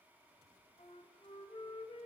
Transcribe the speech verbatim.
(no speech)